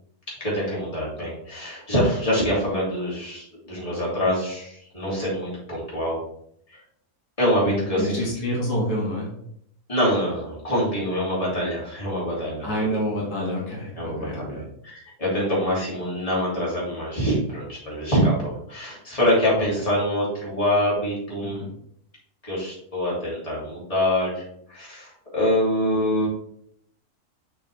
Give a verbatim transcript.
que eu tento mudar. Bem, já já cheguei a falar dos dos meus atrasos, não sendo muito pontual. É um hábito que eu Mas sinto isso que resolveu, não é? não, não, não, não, continua, é uma batalha, é uma batalha, Ah, ainda é uma batalha, ok, é uma ok, ok. batalha. Eu tento ao máximo não atrasar-me, mas pronto, às vezes escapa-me. Se for aqui a pensar num outro hábito que eu estou a tentar mudar, hã,